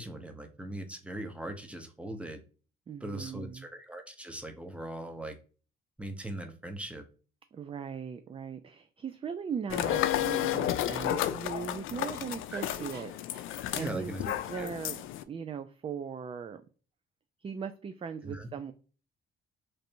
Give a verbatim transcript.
with him, like, for me, it's very hard to just hold it, but also it's Mhm. very hard to just, like, overall, like, maintain that friendship. Right, right. He's really nice. He he's more of an associate, and Yeah, like, he's an just associate. there, you know, for he must be friends with Mhm. some